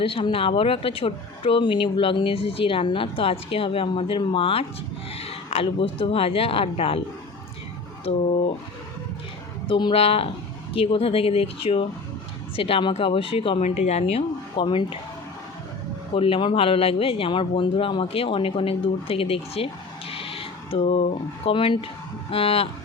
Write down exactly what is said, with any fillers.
সামনে আবারও একটা ছোট্ট মিনি ব্লগ নিয়ে এসেছি রান্না। তো আজকে হবে আমাদের মাছ, আলু পোস্ত ভাজা আর ডাল। তো তোমরা কে কোথা থেকে দেখছো সেটা আমাকে অবশ্যই কমেন্টে জানিও। কমেন্ট করলে আমার ভালো লাগবে যে আমার বন্ধুরা আমাকে অনেক অনেক দূর থেকে দেখছে। তো কমেন্ট